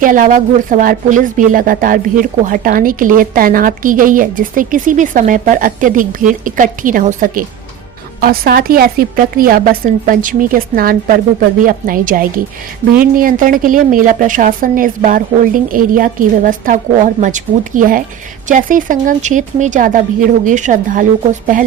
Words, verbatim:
इसके अलावा घुड़सवार पुलिस भी लगातार भीड़ को हटाने के लिए तैनात की गई है, जिससे किसी भी समय पर अत्यधिक भीड़ इकट्ठी न हो सके। और साथ ही ऐसी प्रक्रिया बसंत पंचमी के स्नान पर्व पर भी अपनाई जाएगी। भीड़ नियंत्रण के लिए मेला प्रशासन ने इस बार होल्डिंग एरिया की व्यवस्था को और मजबूत किया है। जैसे ही संगम क्षेत्र में ज्यादा भीड़ होगी, श्रद्धालुओं को पहले